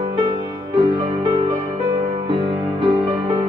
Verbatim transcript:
(no speech)